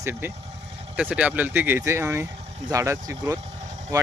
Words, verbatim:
सीडने, त्यासाठी आपल्याला ते घ्यायचे आणि झाडाची ग्रोथ